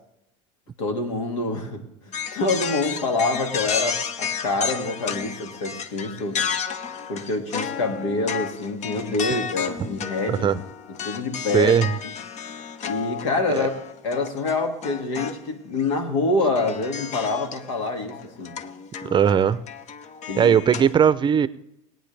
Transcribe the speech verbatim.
Todo mundo todo mundo falava que eu era a cara do vocalista do Sex Pistols, porque eu tinha os cabelos, assim, que nem o dele, cara, em rap, e tudo de pé. Sim. E, cara, era, era surreal, porque gente que na rua, às vezes, não parava pra falar isso, assim. Aham. E aí, eu peguei pra ouvir